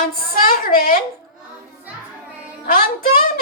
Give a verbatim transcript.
On Saturn. On Saturn. On Diamond.